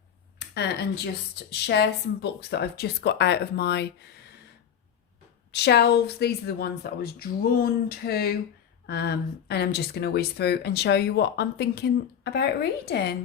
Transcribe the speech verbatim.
uh, and just share some books that I've just got out of my shelves. These are the ones that I was drawn to, um, and I'm just going to whiz through and show you what I'm thinking about reading.